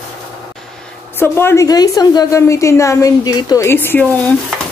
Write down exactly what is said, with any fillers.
So, bali guys, ang gagamitin namin dito is yung